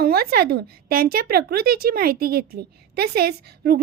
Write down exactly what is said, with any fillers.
संवाद साधून त्यांच्या प्रकृतीची माहिती घेतली. तसेच रुग्ण